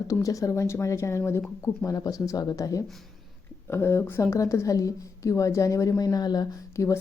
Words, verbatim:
तुमच्या सर्वांचे माझ्या चॅनलमध्ये खूप खूप मनापासून स्वागत आहे. संक्रांत झाली किंवा जानेवारी महिना आला किंवा